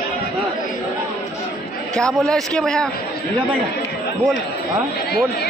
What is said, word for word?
क्या बोला इसके भैया? भैया बोल हाँ बोल